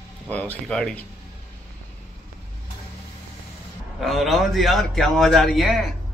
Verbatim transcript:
उसकी गाड़ी। राम राम जी यार, क्या आवाज आ रही है?